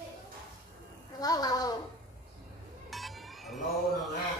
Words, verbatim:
Lâu lâu lâu. Lâu rồi.